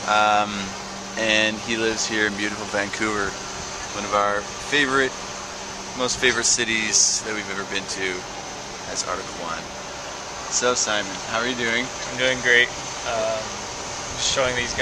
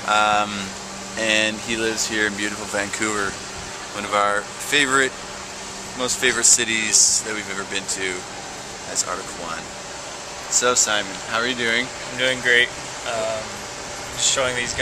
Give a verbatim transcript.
um, and he lives here in beautiful Vancouver, one of our favorite, most favorite cities that we've ever been to as Arctic One. So Simon, how are you doing? I'm doing great. Um, just showing these guys